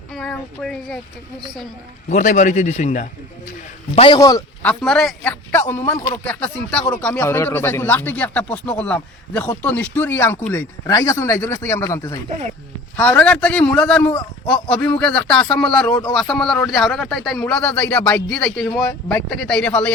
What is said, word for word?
আমার অঙ্কুরে যাইতে দিছেন না গড়তাই বাড়িতে দিছেন না ভাই হল আপনারা একটা অনুমান করুক একটা চিন্তা করুক আমি আপনাদের কাছে লাস্টে কি একটা প্রশ্ন করলাম যে কত নিষ্ঠুর এই আঙ্কুলে রাইজ আছেন রাইজের কাছ থেকে আমরা জানতে চাই হাওড়াঘাট থেকে মুলাদার অভিমুখে একটা আসামমালা রোড ও আসামমালা রোড যে হাওড়াঘাট তাই মুলাদার যাইরা বাইক দিয়ে যাইতে সময় বাইক থেকে তাইরে ফালাই